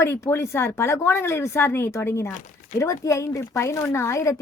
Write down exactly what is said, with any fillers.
போலீசார் பல கோணங்களில் விசாரணையை தொடங்கினார். இருபத்தி ஐந்து பதினொன்னு ஆயிரத்தி